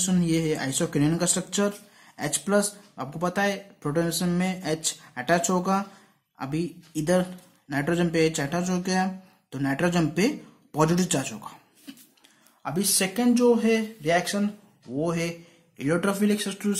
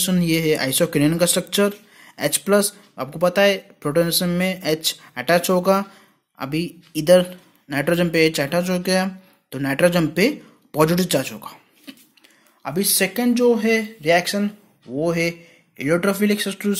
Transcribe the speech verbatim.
ये है आइसोक्विनोन का स्ट्रक्चर H प्लस। आपको पता है प्रोटोनेशन में H अटैच होगा, अभी इधर नाइट्रोजन पे H अटैच हो गया तो नाइट्रोजन पे पॉजिटिव चार्ज होगा। अभी सेकंड जो है रिएक्शन वो है एलियोट्रोफिलिक सब्स्टिट्यूशन।